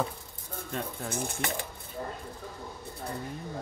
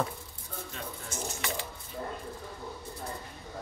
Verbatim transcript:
Đập cả luôn.